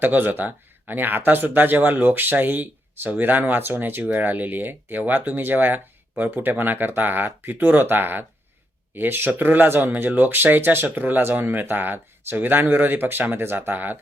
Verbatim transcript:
हस्तगत होता. आणि आता सुद्धा जेव्हा लोकशाही संविधान वाचवण्याची वेळ आलेली आहे तेव्हा तुम्ही जेव्हा पळपुटेपणा करता आहात, फितूर होता आहात, हे शत्रूला जाऊन म्हणजे लोकशाहीच्या शत्रूला जाऊन मिळता आहात, संविधान विरोधी पक्षामध्ये जात आहात,